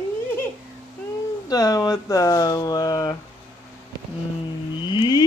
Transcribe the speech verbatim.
Tawa-tawa.